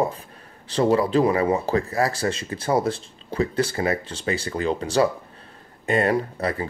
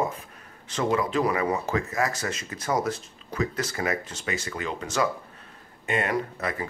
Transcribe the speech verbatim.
off. So what I'll do when I want quick access, you could tell this quick disconnect just basically opens up. And I can